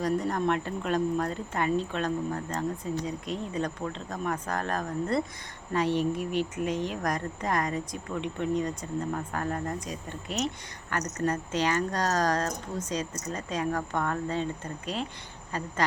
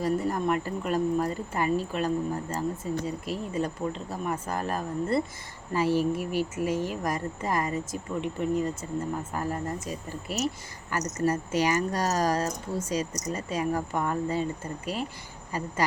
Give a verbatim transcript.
வந்து நான் மட்டன் குழம்பு மாதிரி தண்ணி குழம்பு மாதிரி தாங்க செஞ்சுருக்கேன். இதில் போட்டிருக்க மசாலா வந்து நான் எங்கள் வீட்டிலையே வறுத்து அரைச்சி பொடி பண்ணி வச்சுருந்த மசாலா தான் சேர்த்துருக்கேன். அதுக்கு நான் தேங்காய் பூ சேர்த்துக்கல, தேங்காய் பால் தான் எடுத்திருக்கேன். அது த